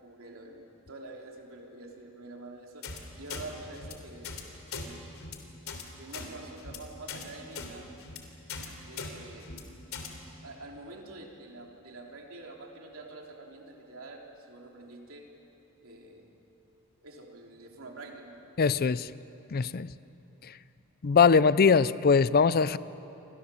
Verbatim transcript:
como que lo, toda la vida siempre quería ser programador de software. Y ahora me parece que, que más, más, más, más académica, eh, al, al momento de, de, la, de la práctica, capaz que no te da todas las herramientas que te da si vos lo aprendiste eh, eso, de forma práctica. Eso es, eso es. Vale, Matías, pues vamos a dejar